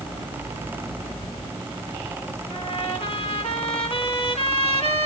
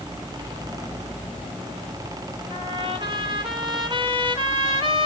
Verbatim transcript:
(no speech)